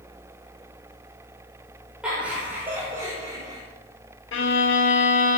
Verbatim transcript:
(no speech)